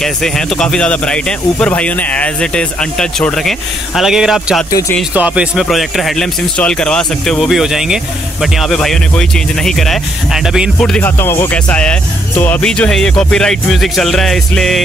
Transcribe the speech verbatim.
कैसे हैं, तो काफ़ी ज़्यादा ब्राइट हैं। ऊपर भाइयों ने एज इट इज़ अनटच छोड़ रखे हैं। हालांकि अगर आप चाहते हो चेंज तो आप इसमें प्रोजेक्टर हेडलैम्प्स इंस्टॉल करवा सकते हो, वो भी हो जाएंगे, बट यहाँ पे भाइयों ने कोई चेंज नहीं करा है। एंड अभी इनपुट दिखाता हूँ आपको कैसा आया है। तो अभी जो है ये कॉपीराइट म्यूज़िक चल रहा है, इसलिए